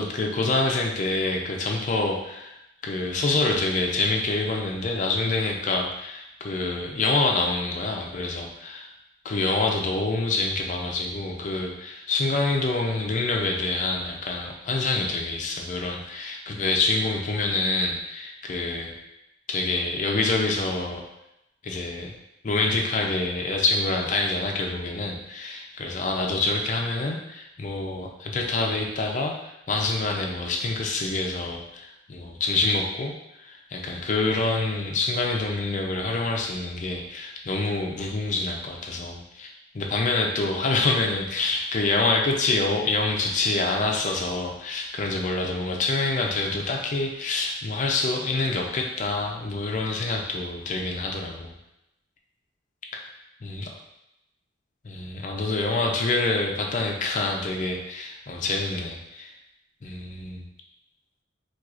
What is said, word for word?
그 고등학생 때 그 점퍼 그 소설을 되게 재밌게 읽었는데 나중 되니까 그 영화가 나오는 거야. 그래서 그 영화도 너무 재밌게 봐가지고 그 순간이동 능력에 대한 약간 환상이 되게 있어. 그런 그 왜 주인공이 보면은 그 되게 여기저기서 이제 로맨틱하게 여자친구랑 다니잖아 결국에는. 그래서 아 나도 저렇게 하면은 뭐 에펠탑에 있다가 어느 순간에 뭐 스핑크스 위에서 뭐 점심 먹고 약간 그런 순간이동 능력을 활용할 수 있는 게 너무 무궁무진할 것 같아서. 근데 반면에 또 하려면은 그 영화의 끝이 영, 영 좋지 않았어서 그런지 몰라도 뭔가 투명인간 돼도 딱히 뭐 할 수 있는 게 없겠다 뭐 이런 생각도 들긴 하더라고. 음, 음, 아, 너도 영화 두 개를 봤다니까 되게 어, 재밌네. 음,